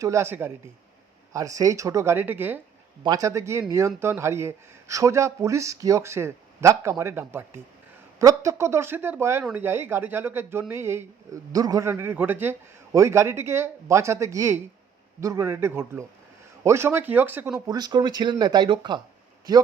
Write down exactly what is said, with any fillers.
চলে আসে গাড়িটি, আর সেই ছোট গাড়িটিকে বাঁচাতে গিয়ে নিয়ন্ত্রণ হারিয়ে সোজা পুলিশ কিয়স্কে ধাক্কা মারে ডাম্পারটি। প্রত্যক্ষদর্শীদের বয়ান অনুযায়ী গাড়ি চালকের জন্যই এই দুর্ঘটনাটি ঘটেছে। ওই গাড়িটিকে বাঁচাতে গিয়েই দুর্ঘটনাটি ঘটল। ওই সময় কিয়স্কে কোনো পুলিশকর্মী ছিলেন না, তাই রক্ষা।